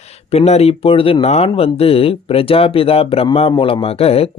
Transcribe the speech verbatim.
பின்னர் இப்பொழுது நான் வந்து பிரஜாபிதா பிரம்மா மூலமாக